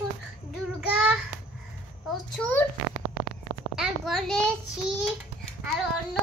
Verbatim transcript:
Durga, Osur, and Ganesh, and